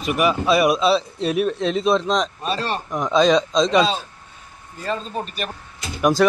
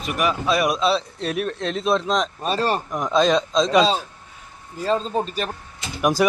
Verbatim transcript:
ചുക്ക അയാൾ എലി എലി തോരുന്ന അത് പൊട്ടിച്ച